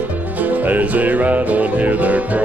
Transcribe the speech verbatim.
As they ride on here, they're